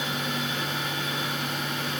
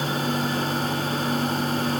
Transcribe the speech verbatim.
(no speech)